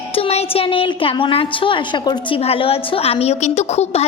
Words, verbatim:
To my channel, কেমন আছো? আশা করছি ভালো আছো। আমিও কিন্তু খুব ভালো